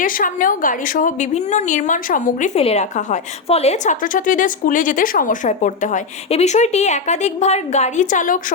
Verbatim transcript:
এর সামনেও গাড়ি সহ বিভিন্ন নির্মাণ সামগ্রী ফেলে রাখা হয়, ফলে ছাত্রছাত্রীদের স্কুলে যেতে সমস্যায় পড়তে হয়। এ বিষয়টি একাধিকবার গাড়ি চালক